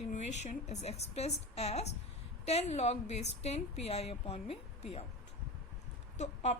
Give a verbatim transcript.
attenuation is expressed as ten log base ten pi upon में p out. तो